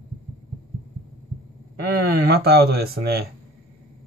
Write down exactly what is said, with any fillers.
うーん、またアウトですね。